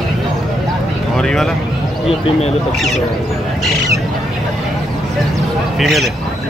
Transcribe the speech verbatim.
और ये वाला ये फीमेल है, पच्चीस सौ फीमेल है।